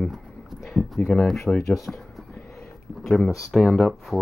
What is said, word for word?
You can actually just get them to stand up for